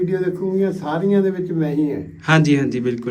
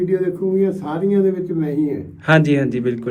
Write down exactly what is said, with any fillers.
Video ਦੇਖੋਗੇ ਸਾਰੀਆਂ ਦੇ ਵਿੱਚ ਮੈਂ ਹੀ ਹਾਂ। ਹਾਂਜੀ ਹਾਂਜੀ ਬਿਲਕੁਲ।